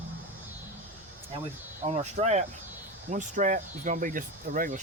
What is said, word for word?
And with on our strap, one strap is going to be just a regular